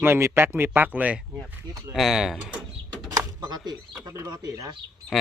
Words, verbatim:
ไม่มีแป๊กมีปักเลยเงียบกิ๊บเลยอ่าปกติถ้าเป็นปกตินะ